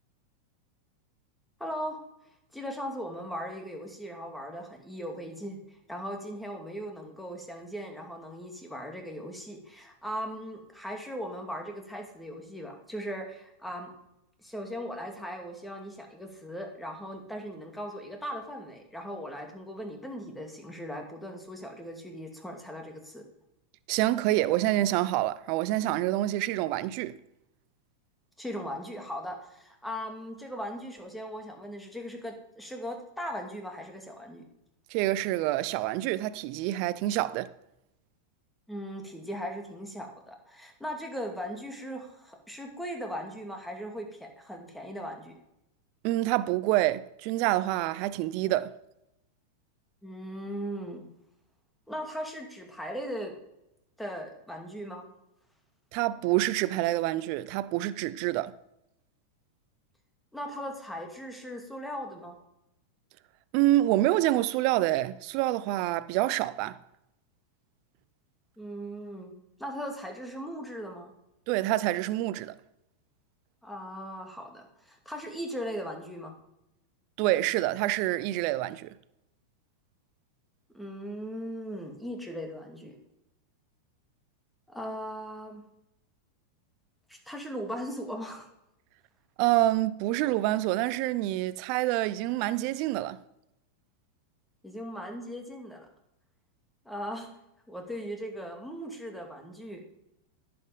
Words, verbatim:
Hello，记得上次我们玩了一个游戏，然后玩的很意犹未尽，然后今天我们又能够相见，然后能一起玩这个游戏，啊、嗯，还是我们玩这个猜词的游戏吧。就是啊、嗯首先我来猜，我希望你想一个词，然后但是你能告诉我一个大的范围，然后我来通过问你问题的形式来不断缩小这个距离，从而猜到这个词。行，可以，我现在已经想好了。然后我现在想这个东西是一种玩具，是一种玩具。好的，啊、嗯，这个玩具首先我想问的是，这个是个是个大玩具吗？还是个小玩具？这个是个小玩具，它体积还挺小的。嗯，体积还是挺小的。那这个玩具是很是贵的玩具吗？还是会便很便宜的玩具？嗯，它不贵，均价的话还挺低的。嗯，那它是纸牌类的的玩具吗？它不是纸牌类的玩具，它不是纸质的。那它的材质是塑料的吗？嗯，我没有见过塑料的诶，塑料的话比较少吧。嗯，那它的材质是木质的吗？对，它材质是木质的。啊，好的。它是益智类的玩具吗？对，是的，它是益智类的玩具。嗯，益智类的玩具。啊，它是鲁班锁吗？嗯，不是鲁班锁，但是你猜的已经蛮接近的了。已经蛮接近的了。啊，我对于这个木质的玩具。